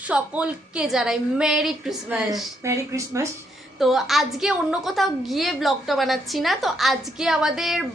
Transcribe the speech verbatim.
সকলকে জানাই merry Christmas. Merry Christmas. তো আজকে অন্য কোথাও গিয়ে ব্লগটা বানাচ্ছি না, তো আজকে আমাদের